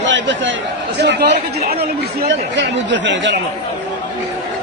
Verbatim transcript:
والله بس السكر كتير عنه ولا مرسيات؟ قاعد مدة ثانية قاعد